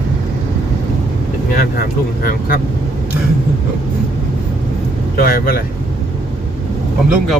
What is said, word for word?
เป็นงานหามลุ่งหามครับจอยไปเลยผมลุ่งกับ